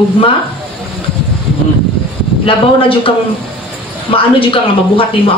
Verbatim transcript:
Ugma, labaw na jud kang maano jud kang mabuhat nimo